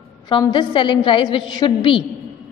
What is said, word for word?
from this selling price, which should be